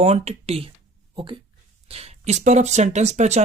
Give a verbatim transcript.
Font T. Okay, इस पर आप सेंटेंस पहचान